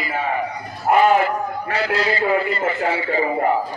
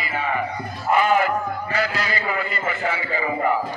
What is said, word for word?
आज मैं देवी को नहीं पहचान करूंगा।